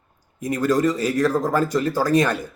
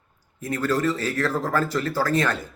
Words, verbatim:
ഇനി ഇവരൊരു ഏകീകൃത കുർബാന ചൊല്ലി തുടങ്ങിയാൽ